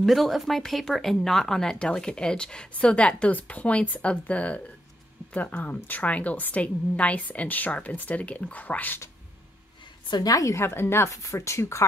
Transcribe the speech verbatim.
middle of my paper and not on that delicate edge, so that those points of the, the um, triangle stay nice and sharp instead of getting crushed. So now you have enough for two cards.